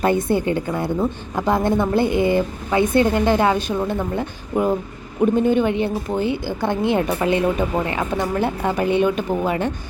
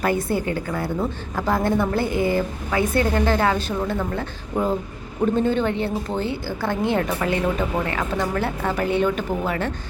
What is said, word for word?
പൈസയൊക്കെ എടുക്കണമായിരുന്നു. അപ്പോൾ അങ്ങനെ നമ്മൾ പൈസ എടുക്കേണ്ട ഒരു ആവശ്യമുള്ളതുകൊണ്ട് നമ്മൾ ഉടുമ്പന്നൂർ വഴി അങ്ങ് പോയി കറങ്ങി കേട്ടോ പള്ളിയിലോട്ട് പോകണേ. അപ്പോൾ നമ്മൾ പള്ളിയിലോട്ട് പോവുകയാണ്.